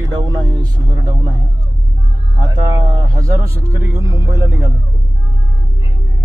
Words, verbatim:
Down आहे, sugar down आहे. आता हजारो शेतकरी घेऊन मुंबईला निघाले.